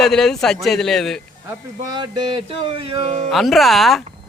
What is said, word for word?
లేదు సచ్చేది లేదు. Happy birthday to you అనరా